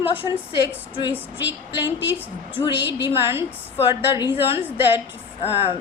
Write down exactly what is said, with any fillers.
Motion six to strict plaintiff's jury demands for the reasons that uh,